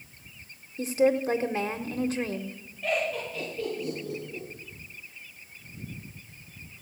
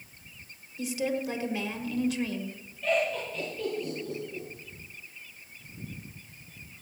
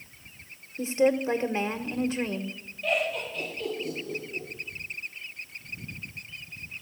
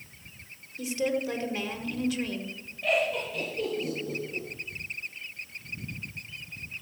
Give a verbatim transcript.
He stood like a man in a dream.